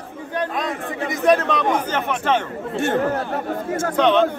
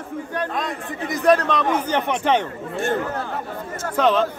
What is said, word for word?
Sikilizeni maamuzi yafuatayo. Sawa?